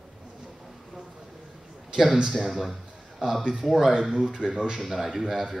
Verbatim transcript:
Kevin Stanley. Uh, before I move to a motion that I do have here,